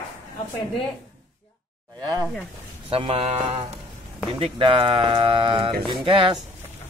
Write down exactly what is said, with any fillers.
A P D. Saya ya. Sama Dindik dan Dinkes